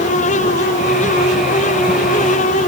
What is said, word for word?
(no speech)